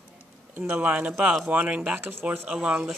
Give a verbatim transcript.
in the line above, wandering back and forth along the